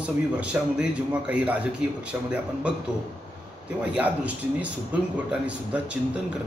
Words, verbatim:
सव्वी वर्षामध्ये जेव्हा काही राजकीय पक्षामध्ये आपण बघतो तेव्हा या दृष्टीने सुप्रीम कोर्टाने सुद्धा चिंतन करणे